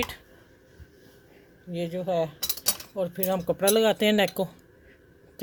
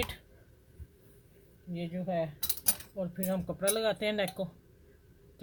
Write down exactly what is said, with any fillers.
ये जो है, और फिर हम कपड़ा लगाते हैं नेक को।